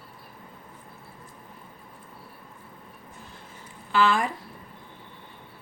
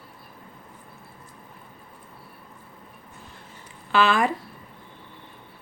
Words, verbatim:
R